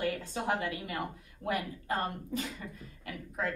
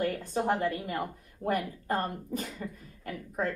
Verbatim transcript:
I still have that email when, um, and great.